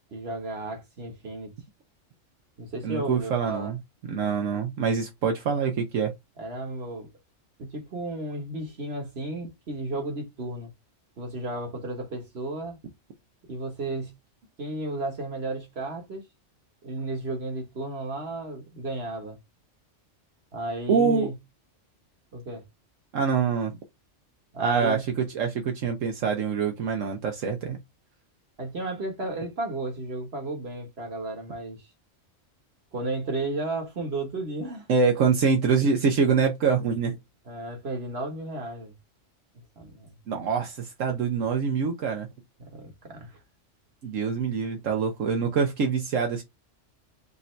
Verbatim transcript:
que joga Axie Infinity. Não sei se Eu você nunca ouviu ouvi falar, falar. não. Não, não. Mas isso pode falar aí o que que é. Era meu, tipo uns bichinhos assim, que de jogo de turno. Você jogava contra outra pessoa e vocês, quem usasse as melhores cartas, ele nesse joguinho de turno lá, ganhava. Aí, O... o quê? Ah, não, não, não. Ah, eu Aí, achei que eu, ti- achei que eu tinha pensado em um jogo que, mas não, tá certo. É. aí tinha uma época que ele, tava- ele pagou esse jogo, pagou bem pra galera, mas quando eu entrei já afundou tudinho. É, quando você entrou, você você chegou na época ruim, né? É, perdi nove mil reais. Essa merda. Nossa, você tá doido, nove mil, cara. É, cara. Deus me livre, tá louco. Eu nunca fiquei viciado assim.